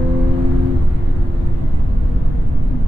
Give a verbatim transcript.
(no speech)